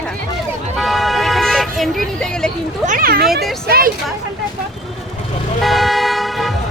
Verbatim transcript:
entry নিতে গেলে কিন্তু মেয়েদের